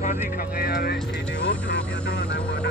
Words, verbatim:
ဖားစီခံခဲ့ရတဲ့အခြေအနေကိုကျွန်တော်ပြန်ပြောနိုင်ဖို့